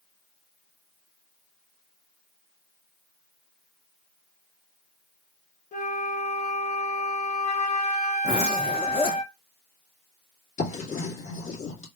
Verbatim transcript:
(no speech)